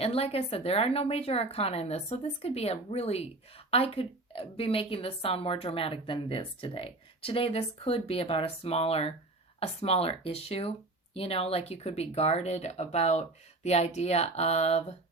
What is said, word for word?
And like I said, there are no major arcana in this, so this could be a really, I could be making this sound more dramatic than it is today. Today, this could be about a smaller, a smaller issue, you know, like you could be guarded about the idea of